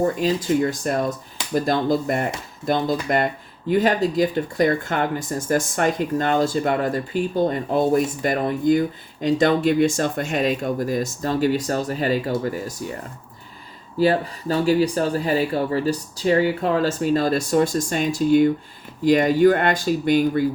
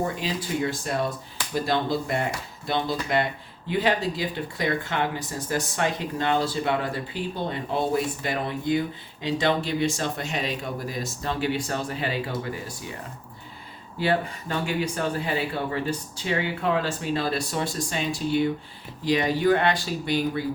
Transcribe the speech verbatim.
pour into yourselves, but don't look back. Don't look back. You have the gift of claircognizance. That's psychic knowledge about other people, and always bet on you. And don't give yourself a headache over this. Don't give yourselves a headache over this. Yeah. Yep. Don't give yourselves a headache over it. This Chariot card lets me know that Source is saying to you, yeah, you're actually being rewarded.